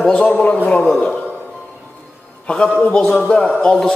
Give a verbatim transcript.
Bozor bo'ladi, birodarlar. Faqat u bozorda oldi